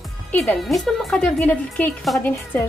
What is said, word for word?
اذا بالنسبه للمقادير ديال هذا الكيك فغادي نحتاج